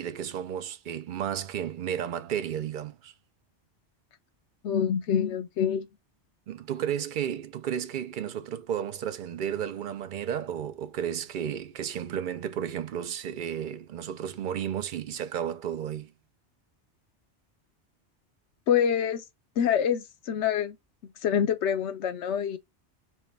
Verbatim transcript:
de que somos eh, más que mera materia, digamos. Ok, ok. ¿Tú crees que, tú crees que, que nosotros podamos trascender de alguna manera o, o crees que, que simplemente, por ejemplo, se- eh, nosotros morimos y, y se acaba todo ahí? Pues es una excelente pregunta, ¿no?